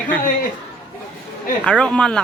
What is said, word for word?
আৰু মই